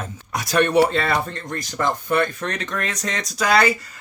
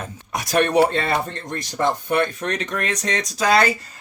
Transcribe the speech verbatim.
I tell you what, yeah, I think it reached about thirty-three degrees here today.